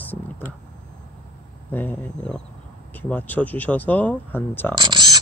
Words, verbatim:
있습니다. 네, 이렇게 맞춰주셔서 한 장.